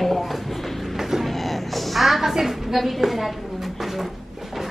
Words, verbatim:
Yes. Ah, kasi gamitin na natin yun.